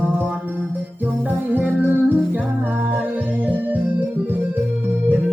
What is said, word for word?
จงได้เห็นใจ